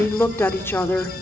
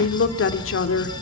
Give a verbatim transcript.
We looked at each other.